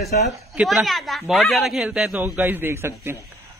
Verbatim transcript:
साथ कितना बहुत ज्यादा खेलते हैं, तो गाइस देख सकते हैं।